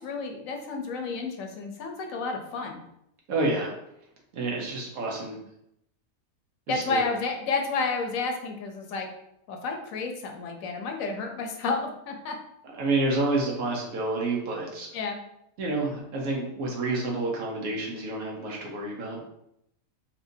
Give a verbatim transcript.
Really, that sounds really interesting. It sounds like a lot of fun. Oh yeah, and it's just awesome. That's Just why I to was a that's why I was asking, 'cause it's like, well, if I create something like that, am I gonna hurt myself? I mean, there's always the possibility, but, Yeah. you know, I think with reasonable accommodations, you don't have much to worry about.